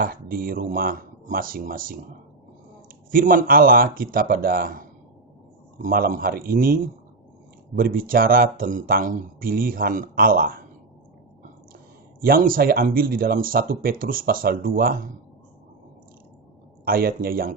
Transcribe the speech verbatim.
di rumah masing-masing. Firman Allah kita pada malam hari ini berbicara tentang pilihan Allah. Yang saya ambil di dalam satu Petrus pasal dua ayatnya yang